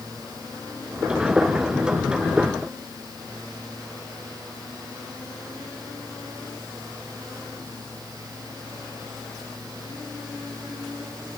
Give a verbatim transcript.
(no speech)